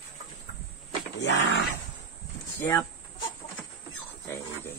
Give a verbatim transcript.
Ya, siap. Saya ini.